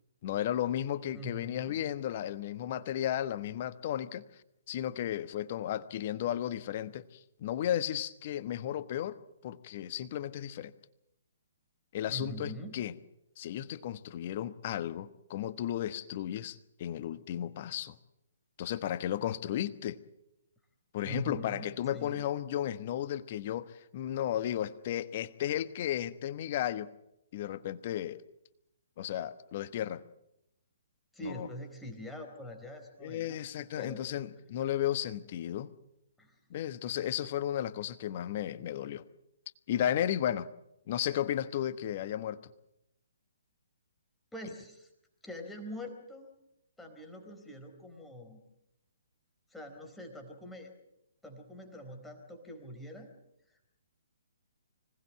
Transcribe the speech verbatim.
No era lo mismo que, que venías Mm, viendo, la- el mismo material, la misma tónica, sino que fue to- adquiriendo algo diferente. No voy a decir que mejor o peor, porque simplemente es diferente. El asunto es ujú. que si ellos te construyeron algo, ¿cómo tú lo destruyes en el último paso? Entonces, ¿para qué lo construiste? Por ejemplo, ¿para qué tú me pones a Sí, un Jon Snow del que yo no digo, este, este es el que es, este es mi gallo, y de repente, o sea, lo destierra? sí, después No. exiliado por allá, es como de, uff, Exacto, fuerte. entonces no le veo sentido. ¿Ves? Entonces, eso fue una de las cosas que más me, me dolió. Y Daenerys, bueno, no sé qué opinas tú de que haya muerto. Pues que haya muerto, también lo considero como, o sea, no sé, tampoco me, tampoco me tramó tanto que muriera,